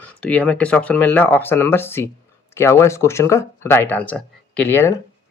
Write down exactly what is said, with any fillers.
तो ये हमें किस ऑप्शन में मिल रहा है, ऑप्शन नंबर सी क्या हुआ इस क्वेश्चन का राइट आंसर। क्लियर है ना।